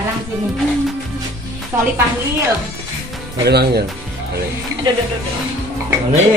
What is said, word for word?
Sekarang sini. Soli panggil. Panggil. Aduh, aduh, aduh.